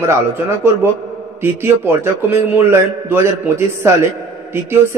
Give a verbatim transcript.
আমরা আলোচনা করব তৃতীয় পর্যায়ক্রমিক মূল্যায়ন দু হাজার পঁচিশ সালে তৃতীয়